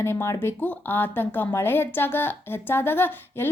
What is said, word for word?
ಮಾಡಬೇಕು. ಆ ಆತಂಕ ಮಳೆ ಹೆಚ್ಚಾಗ ಹೆಚ್ಚಾದಾಗ ಎಲ್ಲ